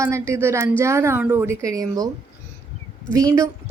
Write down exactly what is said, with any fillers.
വന്നിട്ട് ഇതൊരു അഞ്ചാറ് റൗണ്ട് ഓടിക്കഴിയുമ്പോൾ വീണ്ടും